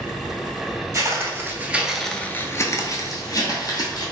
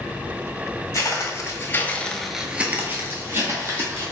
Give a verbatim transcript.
(no speech)